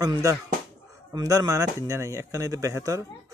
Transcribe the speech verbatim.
उम्दा उम्दार माना तिंजा नहीं है, बेहतर